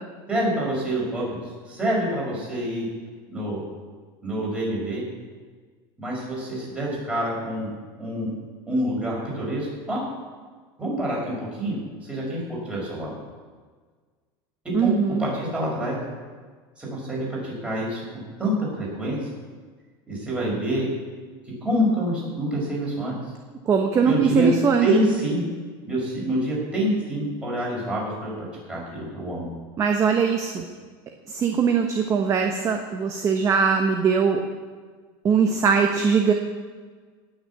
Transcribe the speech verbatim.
Serve pra você ir no Publix, serve pra você ir no no D&D, mas se você se der de cara com um um lugar pitoresco: "Ó, vamos parar aqui um pouquinho?", seja quem for que estiver do seu lado. E pum, o Uhum. patins tá lá atrás. Você consegue praticar isso com tanta frequência, e você vai ver que como que eu não so não pensei nisso antes. Como que eu não Meu pensei dia nisso tem antes? sim, meu si meu dia tem sim horários vagos pra eu praticar aquilo que eu amo. Mas olha isso, eh, cinco minutos de conversa, você já me deu um insight gigan